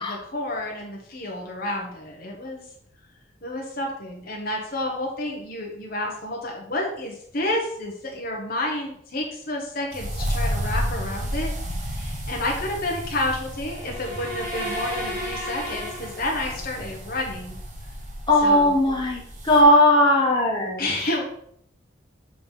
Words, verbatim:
the corn and the field around it. It was it was something, and that's the whole thing. You you ask the whole time, "What is this?" Is that your mind takes those seconds to try to wrap around it, and I could have been a casualty if it wouldn't have been more than a few seconds, because then I started running. Oh So my god.